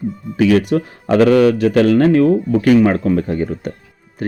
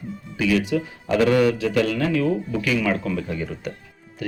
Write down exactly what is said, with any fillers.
Tickets ಅದರ ಜೊತೆಲೇ ನೀವು ಬುಕ್ಕಿಂಗ್ ಮಾಡ್ಕೊಬೇಕಾಗಿರುತ್ತೆ.